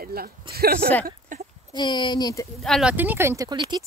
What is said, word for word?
Bella. Sì. E niente, allora tecnicamente con Letizia